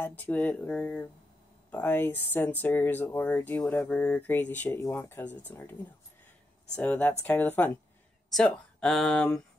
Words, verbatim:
add to it or buy sensors or do whatever crazy shit you want because it's an Arduino. So that's kind of the fun. So, um,